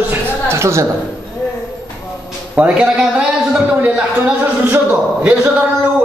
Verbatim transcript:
ثلاثة ولكن راه كنهضر على الجدر الاولى لاحظتوا هنا جوج الجدر، هي الجدر الاول